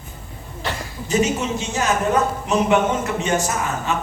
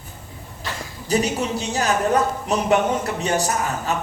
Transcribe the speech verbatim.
Jadi kuncinya adalah membangun kebiasaan.